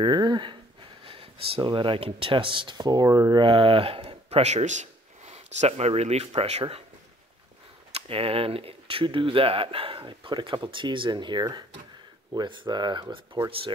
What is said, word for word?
here so that I can test for uh, pressures, set my relief pressure. And to do that, I put a couple T's in here with, uh, with ports there.